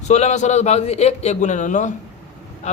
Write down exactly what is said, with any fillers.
सोलह में सोलह से भाग दीजिए एक, एक गुने नौ नौ।